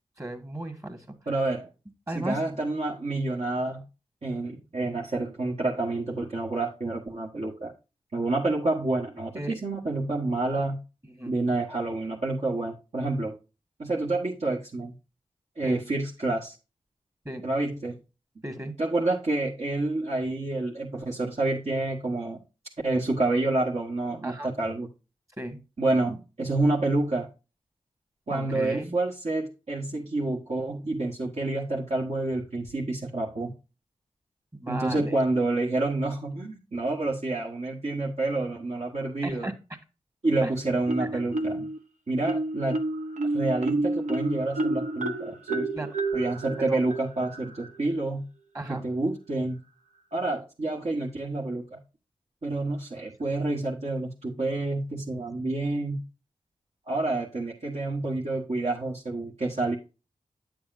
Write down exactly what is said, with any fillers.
Se ve muy falso. Pero a ver, si te vas a Además, gastar una millonada en, en hacerte un tratamiento, ¿por qué no pruebas primero con una peluca? No, una peluca buena, no te estoy eh, diciendo una peluca mala ujú, de una de Halloween, una peluca buena. Por ejemplo, no sé, tú te has visto X-Men, eh, sí, First Class, ¿te sí, la viste? sí, sí. ¿Te acuerdas que él ahí, el, el profesor Xavier tiene como eh, su cabello largo, no, no está Ajá, calvo? sí. Bueno, eso es una peluca. Ok. Cuando él fue al set, él se equivocó y pensó que él iba a estar calvo desde el principio y se rapó. Entonces Vale. cuando le dijeron no, no, pero si aún él tiene pelo, no, no lo ha perdido, y le pusieron una peluca. Mira la realista que pueden llegar a ser las pelucas. Entonces, Claro, podías hacerte pero, pelucas para cierto estilo, que te ajá. gusten. Ahora, ya ok, no quieres la peluca, pero no sé, puedes revisarte los tupés que se van bien. Ahora, tendrías que tener un poquito de cuidado según qué sale.